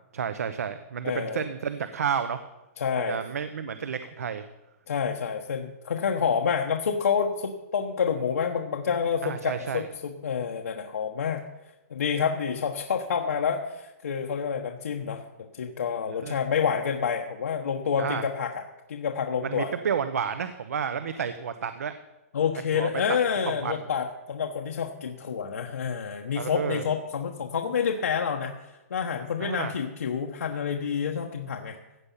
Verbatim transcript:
ใช่ใช่ใช่มันจะเป็นเส้นเส้นจากข้าวเนาะใช่ไม่ไม่เหมือนเส้นเล็กของไทยใช่ใช่เส้นค่อนข้างหอมมากน้ำซุปเขาซุปต้มกระดูกหมูมากบางบางเจ้าก็ซุปไก่ซุปซุปเออนั่นแหละหอมมากดีครับดีชอบชอบทำมาแล้วคือเขาเรียกอะไรน้ำจิ้มเนาะน้ำจิ้มก็รสชาติไม่หวานเกินไปผมว่าลงตัวกินกับผักอ่ะกินกับผักลงตัวมันมีเปรี้ยวหวานๆนะผมว่าแล้วมีใส่ถั่วตัดด้วยโอเคเออถั่วตัดสำหรับคนที่ชอบกินถั่วนะอ่ามีครบมีครบของของเขาก็ไม่ได้แพ้เรานะอาหารคนเวียดนามผิวผิวพรรณอะไรดีชอบกินผักไง